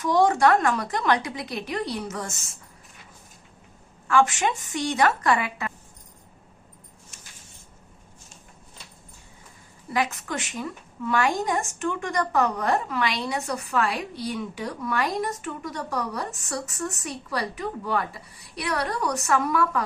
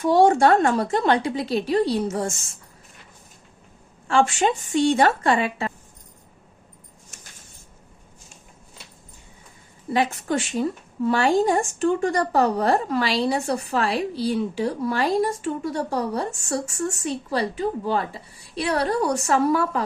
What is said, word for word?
Four தான் நமக்கு multiplicative inverse. Option C தான் correct. Next question, minus two to the power minus five into minus two to the power six is equal to what? இது ஒரு ஒரு சம்மா